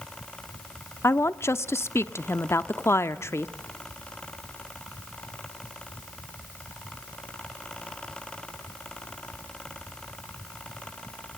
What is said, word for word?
I want just to speak to him about the choir treat.